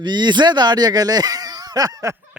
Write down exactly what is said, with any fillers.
വീസേ താടിയൊക്കെ അല്ലേ.